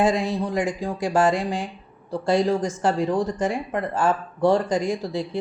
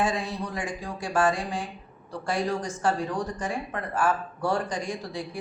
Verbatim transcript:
कह रही हूँ लड़कियों के बारे में, तो कई लोग इसका विरोध करें, पर आप गौर करिए तो देखिए